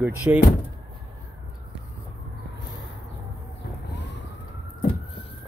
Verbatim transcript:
Good shape.